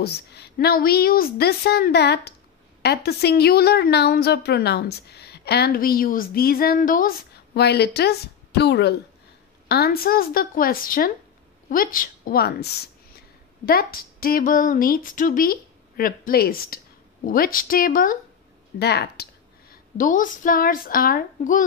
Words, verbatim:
Now we use this and that at the singular nouns or pronouns, and we use these and those while it is plural. Answers the question, which ones? That table needs to be replaced. Which table? That. Those flowers are gul